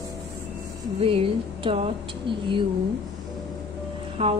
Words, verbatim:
will taught you how